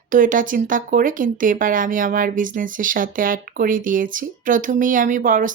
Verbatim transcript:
তো এটা চিন্তা করে কিন্তু এবার আমি আমার বিজনেসের সাথে অ্যাড করে দিয়েছি। প্রথমেই আমি বড়